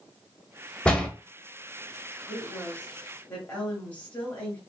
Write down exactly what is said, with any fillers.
It was that Ellen was still anxious.